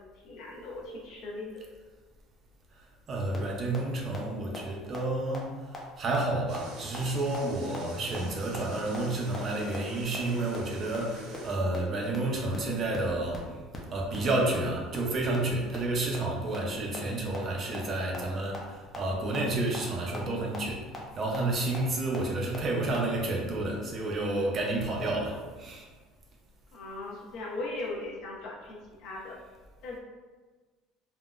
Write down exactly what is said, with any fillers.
挺难的，我挺吃力的。呃，软件工程我觉得还好吧，只是说我选择转到人工智能来的原因，是因为我觉得呃软件工程现在的呃比较卷啊，就非常卷，它这个市场不管是全球还是在咱们呃国内这个市场来说都很卷，然后它的薪资我觉得是配不上那个卷度的，所以我就赶紧跑掉了。啊，是这样，我也有点想转去其他的，但